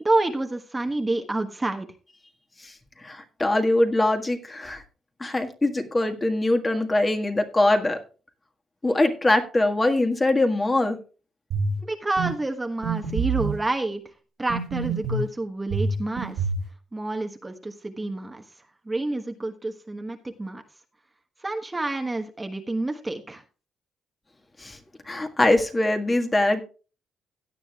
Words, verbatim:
though it was a sunny day outside. Tollywood logic is equal to Newton crying in the corner. Why tractor? Why inside a mall? Because he's a mass hero, right? Tractor is equals to village mass. Mall is equals to city mass. Rain is equals to cinematic mass. Sunshine is editing mistake. I swear these direct